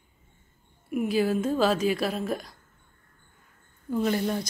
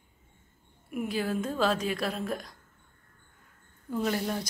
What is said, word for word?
இங்கே வந்து வாத்தியக்காரங்க இவங்களெல்லாம்